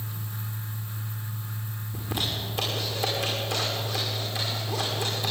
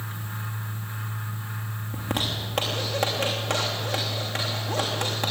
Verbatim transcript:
(no speech)